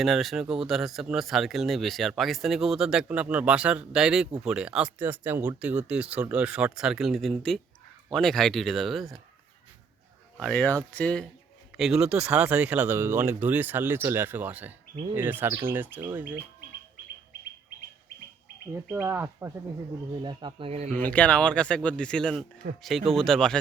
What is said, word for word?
জেনারেশনের কবুতর হচ্ছে আপনার সার্কেল নেই বেশি, আর পাকিস্তানি কবুতর দেখবেন আপনার বাসার ডাইরেক্ট উপরে আস্তে আস্তে আমি ঘুরতে ঘুরতে শর্ট সার্কেল নিতে নিতে অনেক হাইট উঠে যাবে, বুঝেছেন। আর এরা হচ্ছে এগুলো তো সারাসারি খেলা যাবে, অনেক দূরে ছাড়লে চলে আসবে বাসায়। এই যে সার্কেল নিচ্ছে ওই যে কেন আমার কাছে একবার দিছিলেন সেই কবুতর বাসায়